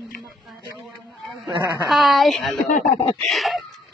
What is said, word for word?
Hi. Halo.